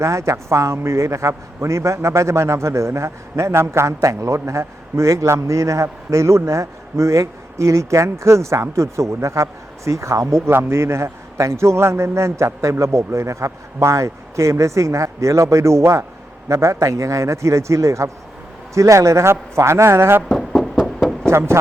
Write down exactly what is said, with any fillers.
นะฮะจากฟาร์ม มิว เอ็กซ์ นะครับวันนี้น้าแป๊ะจะมานำเสนอนะฮะแนะนำการแต่งรถนะฮะ มิว เอ็กซ์ ลำนี้นะครับในรุ่นนะฮะ มิว เอ็กซ์ Elegant เครื่อง สามจุดศูนย์ นะครับสีขาวมุกลำนี้นะฮะแต่งช่วงล่างแน่นๆจัดเต็มระบบเลยนะครับ by เค เอ็ม Racing นะฮะเดี๋ยวเราไปดูว่าน้าแป๊ะแต่งยังไงนะทีละชิ้นเลยครับชิ้นแรกเลยนะครับฝาหน้านะครับช้ำ